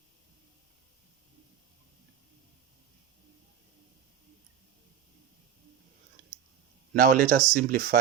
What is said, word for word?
Now let us simplify